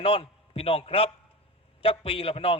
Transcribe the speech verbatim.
นอนพี่น้องครับจักปีละพี่น้อง